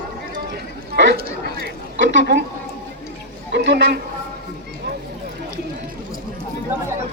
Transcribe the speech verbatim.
Ơi, con tu pun, con tu nan.